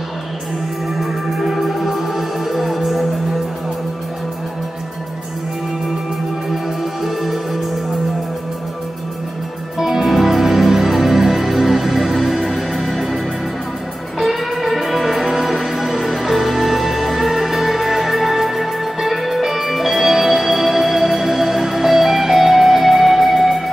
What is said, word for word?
(no speech)